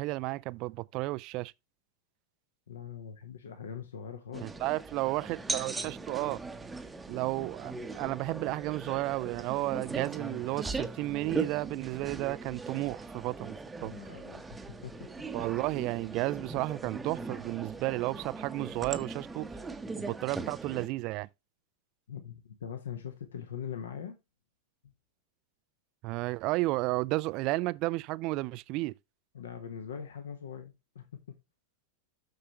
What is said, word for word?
الوحيدة اللي معايا كانت البطارية والشاشة. لا انا ما بحبش الاحجام الصغيره خالص. مش عارف لو واخد لو شاشته اه لو انا بحب الاحجام الصغيرة اوي، يعني هو الجهاز اللي هو التلاتين ميني ده بالنسبة لي ده كان طموح في فترة من الفترات. والله يعني الجهاز بصراحة كان تحفة بالنسبة لي، اللي هو بسبب حجمه الصغير وشاشته والبطارية بتاعته اللذيذة يعني. انت مثلا شفت التليفون اللي معايا؟ آه، ايوه ده ز- لعلمك ده مش حجمه، ده مش كبير. ده بالنسبه لي حجم صغير.